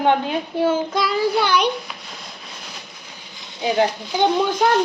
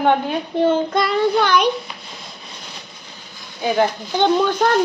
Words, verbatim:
না দিয়ে লঙ্কা আমি খাই। এই দেখো এটা মশা